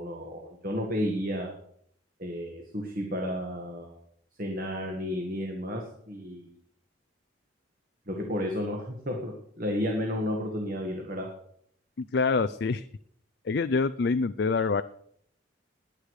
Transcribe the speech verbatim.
No, yo no pedía eh, sushi para cenar ni, ni demás y creo que por eso no, no le di al menos una oportunidad bien, ¿verdad? Claro, sí. Es que yo le intenté dar